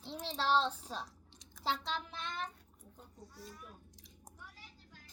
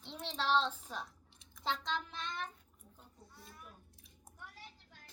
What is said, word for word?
이미 넣었어. 잠깐만.